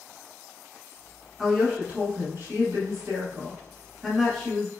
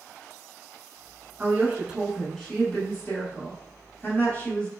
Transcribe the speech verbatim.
Alyosha told him she had been hysterical, and that she was